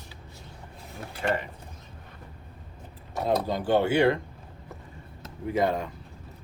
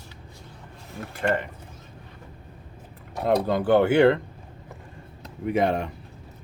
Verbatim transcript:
Okay. Now we're gonna go here. We got a